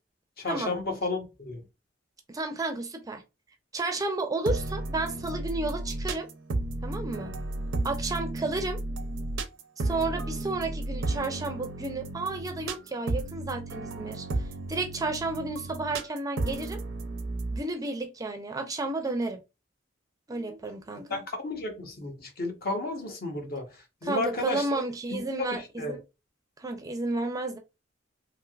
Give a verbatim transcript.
Tamam. Çarşamba falan oluyor. Tamam kanka, süper. Çarşamba olursa ben salı günü yola çıkarım. Tamam mı? Akşam kalırım. Sonra bir sonraki günü çarşamba günü. Aa ya da yok ya, yakın zaten İzmir. Direkt çarşamba günü sabah erkenden gelirim. Günü birlik yani. Akşamba dönerim. Öyle yaparım kanka. Sen kalmayacak mısın hiç? Gelip kalmaz mısın burada? Bizim kanka kalamam ki, izin ver. Işte. izin. Kanka izin vermez de.